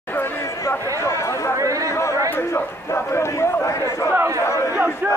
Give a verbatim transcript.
Japanese, back and shot. Japanese, back and shot. Japanese, back and shot.